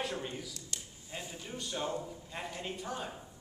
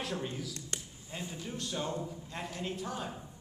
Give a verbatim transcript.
treasuries, and to do so at any time.